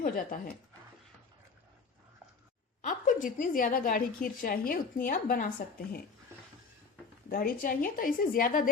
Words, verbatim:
हो जाता है। आपको जितनी ज्यादा गाढ़ी खीर चाहिए उतनी आप बना सकते हैं। गाढ़ी चाहिए तो इसे ज्यादा